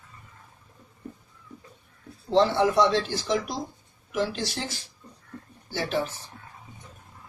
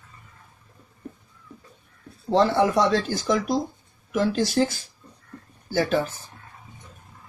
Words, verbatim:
One alphabet is equal to twenty-six letters.